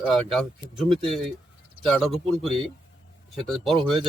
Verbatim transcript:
জমিতে চারাটা রোপণ করি, সেটা বড় হয়ে যায়।